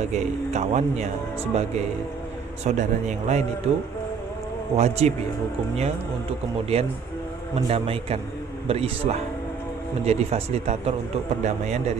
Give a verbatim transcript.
sebagai kawannya, sebagai saudaranya yang lain, itu wajib ya hukumnya untuk kemudian mendamaikan, berislah, menjadi fasilitator untuk perdamaian dari